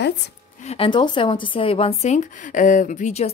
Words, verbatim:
And also I want to say one thing, uh, we just